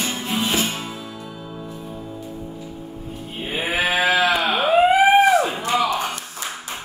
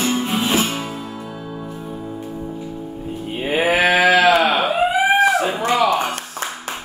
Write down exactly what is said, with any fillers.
(no speech)